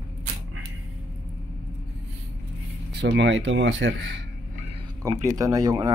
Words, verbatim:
So mga ito mga sir, kompleto na yung